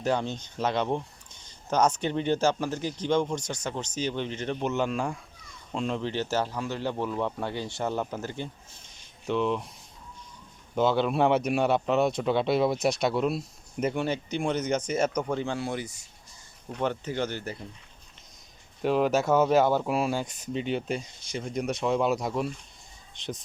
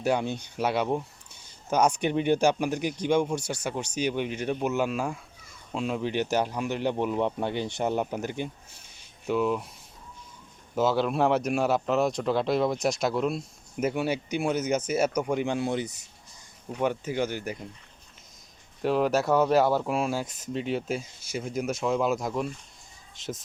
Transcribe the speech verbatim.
আমি লাগাবো। তো আজকের ভিডিওতে আপনাদেরকে কীভাবে পরিচর্যা করছি এই ভিডিওতে বললাম না, অন্য ভিডিওতে আলহামদুলিল্লাহ বলবো আপনাকে ইনশাআল্লাহ আপনাদেরকে। তো দোয়া করুন আমার জন্য, আর আপনারাও ছোটোখাটো এইভাবে চেষ্টা করুন। দেখুন একটি মরিচ গাছে এত পরিমাণ মরিচ উপর থেকে যদি দেখেন। তো দেখা হবে আবার কোনো নেক্সট ভিডিওতে, সে পর্যন্ত সবাই ভালো থাকুন।